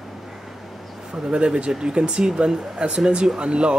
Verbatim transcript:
for the weather widget. You can see when as soon as you unlock